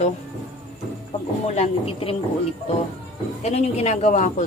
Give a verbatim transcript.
Pag umulan, ititrim ko ulit to. Ganun yung ginagawa ko.